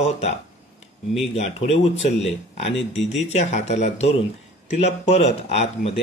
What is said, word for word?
होता. मी गाठोडे उचलले आणि दीदीच्या हाताला धरून तिला परत आतमध्ये